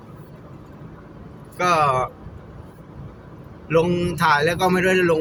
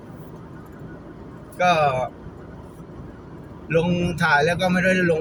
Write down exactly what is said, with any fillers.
ก็ลงถ่ายแล้วก็ไม่ได้ลง